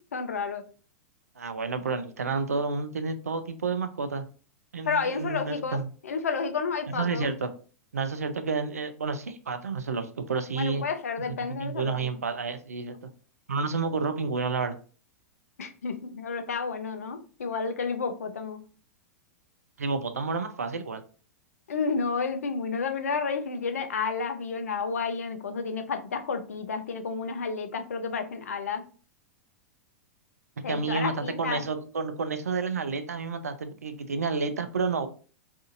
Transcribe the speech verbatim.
Son raros. Ah, bueno, pero en Instagram todo el mundo tiene todo tipo de mascotas. Pero hay en En, en el zoológicos. stand. En el zoológico no hay Eso sí es patos. cierto. No, eso es cierto que, eh, bueno, sí hay patos en el zoológico, pero Bueno, sí, puede ser, sí, depende del pingüinos hay en zoológico. patas, eh, sí, es cierto. No, no se me ocurrió pingüinos, la verdad. Pero está bueno, ¿no? Igual que el hipopótamo. El hipopótamo era más fácil, igual. No, el pingüino también era re difícil. Tiene alas, vive en agua y en el coso tiene patitas cortitas, tiene como unas aletas, pero que parecen alas. Es que a Se mí todas me las mataste con pintas. eso, con, con eso de las aletas, a mí me mataste, que, que tiene aletas, pero no.